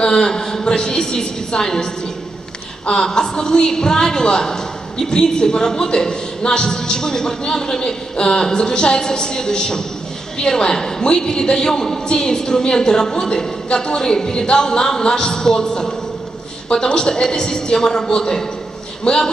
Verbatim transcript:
профессий и специальностей. Основные правила и принципы работы наши с ключевыми партнерами заключаются в следующем. Первое. Мы передаем те инструменты работы, которые передал нам наш спонсор, потому что эта система работает. Мы